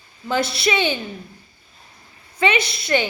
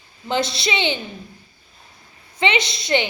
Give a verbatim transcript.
machine, fishing.